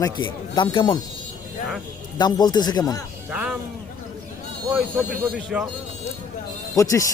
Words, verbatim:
নাকি দাম কেমন? দাম বলতেছে কেমন? দাম ওই চব্বিশ পঁচিশশো পঁচিশ